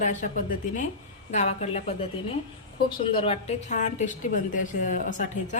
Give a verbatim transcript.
अशा पद्धतीने गावाकडल्या पद्धतीने खूप सुंदर वाटते, छान टेस्टी बनते असे असा ठेचा।